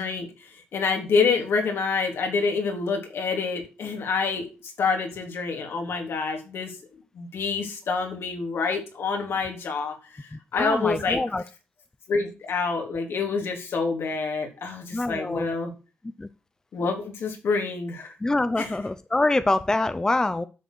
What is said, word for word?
drink. And I didn't recognize, I didn't even look at it. And I started to drink. And oh my gosh, this bee stung me right on my jaw. I Oh my almost like gosh. freaked out. Like it was just so bad. I was just like, Wow. well, welcome to spring. Sorry about that. Wow.